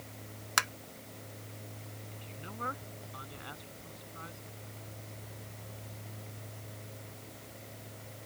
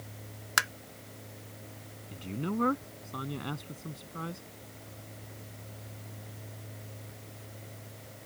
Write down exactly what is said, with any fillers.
Did you know her? Sonia asked with some surprise.